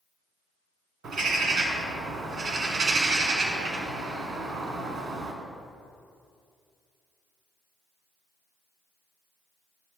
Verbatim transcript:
(no speech)